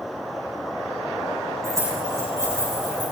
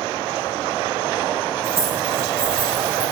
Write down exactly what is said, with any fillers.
(no speech)